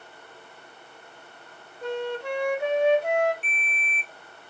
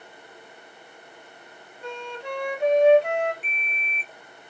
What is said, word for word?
(no speech)